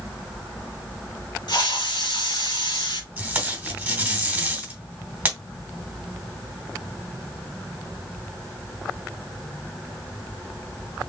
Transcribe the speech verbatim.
(no speech)